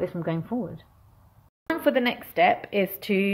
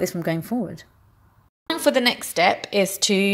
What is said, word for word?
this from going forward. For the next step is to